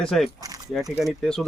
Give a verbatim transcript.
साहेब या ठिकाणी ते सुद्धा